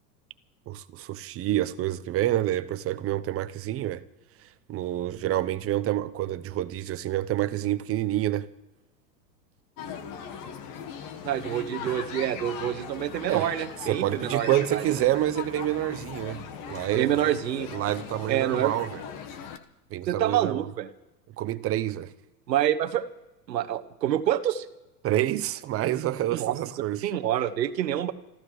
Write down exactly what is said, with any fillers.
O, su- o sushi, as coisas que vem, né? Daí depois você vai comer um temakizinho, velho. No, geralmente vem um tema, quando é de rodízio assim, vem um temakizinho pequenininho, né? Não, de rodízio, de rodízio, é, do rodízio também tem É, menor, né? você pode Sempre pedir menor, na quanto você verdade. quiser, mas ele vem menorzinho, né? Lá Bem é, menorzinho. lá é do tamanho É, não é? normal, velho. Vem do Você tá tamanho maluco, normal. velho. Eu comi três, velho. Mas, mas foi. Mas, ó, comeu quantos? Três, mais as outras Nossa coisas. senhora, dei que nem um.